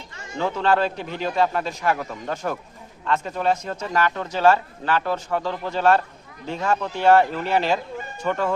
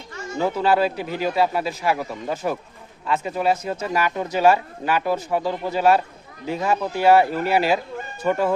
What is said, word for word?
নতুন আরও একটি ভিডিওতে আপনাদের স্বাগতম। দর্শক, আজকে চলে আসছি হচ্ছে নাটোর জেলার নাটোর সদর উপজেলার দীঘাপতিয়া ইউনিয়নের ছোট